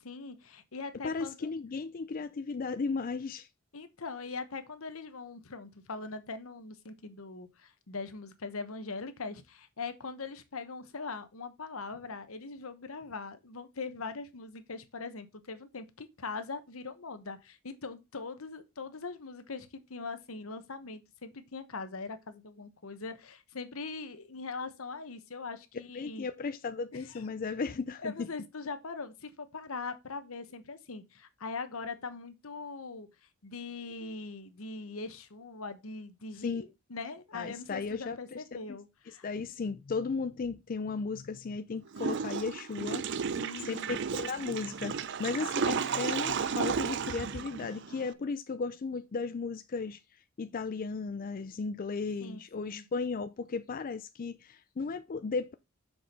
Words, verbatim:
Sim, e E até parece que quando. ninguém tem criatividade mais. Então, e até quando eles vão, pronto, falando até no, no sentido das músicas evangélicas, é quando eles pegam, sei lá, uma palavra, eles vão gravar, vão ter várias músicas, por exemplo, teve um tempo que casa virou moda. Então, todos, todas as músicas que tinham, assim, lançamento, sempre tinha casa, era a casa de alguma coisa, sempre em relação a isso. Eu acho Eu nem tinha que prestado atenção, mas é eu não sei verdade. se tu já parou. Se for parar para ver, é sempre assim. Aí agora tá muito de, de Yeshua, de, Sim, de, né? ah, Aí eu não isso sei aí se tu eu já já prestei atenção. percebeu. Isso daí sim, todo mundo tem, tem uma música assim, aí tem que colocar Yeshua, sempre tem que botar música. Mas assim, é uma falta de criatividade, que é por isso que eu gosto muito das músicas italianas, Sim, inglês ou sim. espanhol, porque parece que não é poder